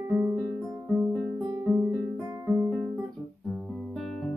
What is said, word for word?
(no speech)